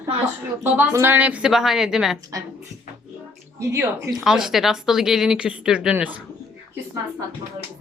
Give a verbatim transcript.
Ba- babam Bunların çok... hepsi bahane değil mi? Evet. Gidiyor. Küstü. Al işte rastalı gelini küstürdünüz. Küsmez Fatmaları.